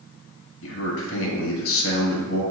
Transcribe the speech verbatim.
He heard faintly the sound of